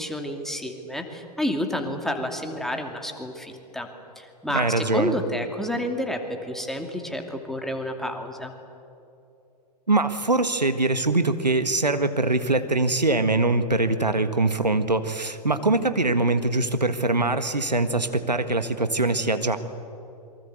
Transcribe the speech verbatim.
emozione insieme aiuta a non farla sembrare una sconfitta. Ma Hai ragione. secondo te cosa renderebbe più semplice proporre una pausa? Ma forse dire subito che serve per riflettere insieme, non per evitare il confronto. Ma come capire il momento giusto per fermarsi senza aspettare che la situazione sia già?